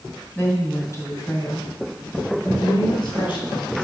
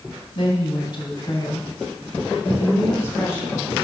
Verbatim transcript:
Then he went to the trail. With a new expression,